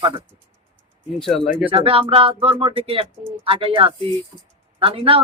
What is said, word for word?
পাঠাচ্ছি ইনশাআল্লাহ। হিসাবে আমরা ধর্মটিকে একটু আগাইয়া আছি জানি না